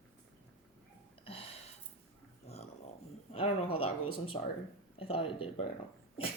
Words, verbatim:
I don't know. I don't know how that goes. I'm sorry. I thought it did, but I don't.